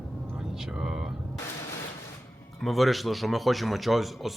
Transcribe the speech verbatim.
Ну нічого. Ми вирішили, що ми хочемо чогось